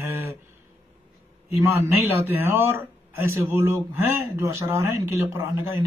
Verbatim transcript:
है, ईमान नहीं लाते हैं, और ऐसे वो लोग हैं जो अशरार हैं, इनके लिए कुरान ने कहा